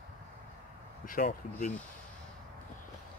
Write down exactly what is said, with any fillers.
The shark had been